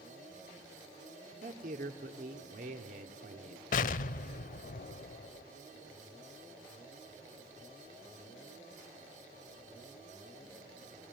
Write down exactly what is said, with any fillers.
That theater put me way ahead financially.